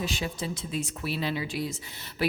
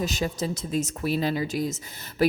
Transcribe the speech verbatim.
to shift into these queen energies, but